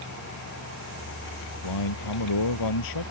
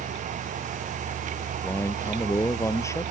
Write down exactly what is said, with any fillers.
Flying Commodore von Schuck.